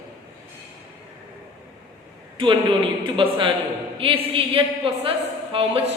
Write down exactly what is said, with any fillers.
two hundred only, two percent. A C eight possess how much